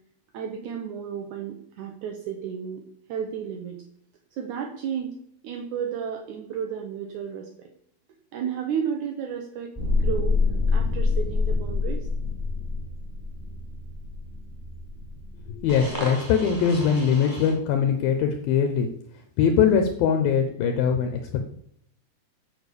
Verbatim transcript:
I became more open after setting healthy limits. So that change improved the improved the mutual respect. And have you noticed the respect grow after setting the boundaries? Yes, respect increased when limits were communicated clearly. People responded better when expect-